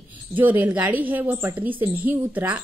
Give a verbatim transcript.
जो रेलगाड़ी है वह पटरी से नहीं उतरा